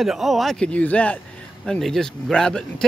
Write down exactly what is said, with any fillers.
Oh, I could use that. And they just grab it and take